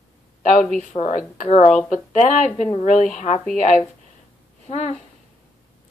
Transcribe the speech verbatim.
that would be for a girl. But then I've been really happy. I've, hmm,